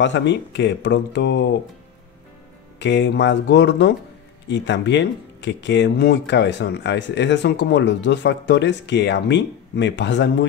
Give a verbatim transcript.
pasa a mí que de pronto quede más gordo y también que quede muy cabezón. A veces esos son como los dos factores que a mí me pasan mucho